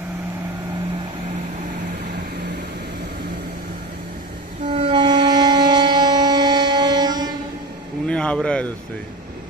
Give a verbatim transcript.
पुणे हावरा आहे रस्ते.